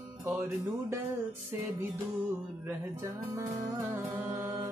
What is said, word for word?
और नूडल्स से भी दूर रह जाना।